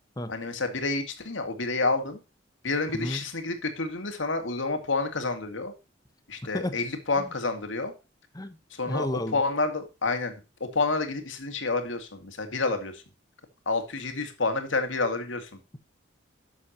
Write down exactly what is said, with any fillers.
Heh. Hani mesela birayı içtin ya, o birayı aldın. Bir ara Hı bir hı. şişesine gidip götürdüğünde sana uygulama puanı kazandırıyor. İşte elli puan kazandırıyor. Sonra Allah o Allah. puanlar da aynen. O puanlarla gidip istediğin şeyi alabiliyorsun. Mesela bir alabiliyorsun. altı yüz yedi yüz puana bir tane bir alabiliyorsun.